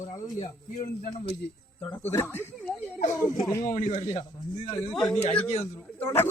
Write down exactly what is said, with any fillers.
ஒரு அளவு இல்லையா கீழே தானே போயிடுச்சு தொட குதிரை சினிமா மணி வரலையா வந்து அது அடிக்கே வந்துடும்